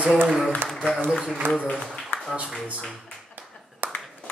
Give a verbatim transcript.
Better looking brother, Ash Wilson.